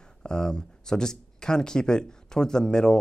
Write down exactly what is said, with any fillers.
Um, so just kind of keep it towards the middle